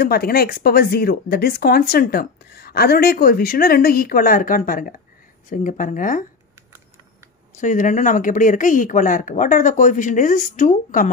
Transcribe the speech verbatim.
பார்த்தீங்கன்னா X power zero, that is constant term. அதனுடைய coefficient ரெண்டும் ஈக்குவலாக இருக்கான்னு பாருங்கள். ஸோ இங்கே பாருங்கள், ஸோ இது ரெண்டும் நமக்கு எப்படி இருக்குது, ஈக்குவலாக இருக்குது. What are the coefficient is two,